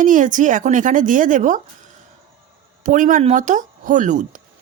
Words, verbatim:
নিয়েছি। এখন এখানে দিয়ে দেব পরিমাণ মতো হলুদ।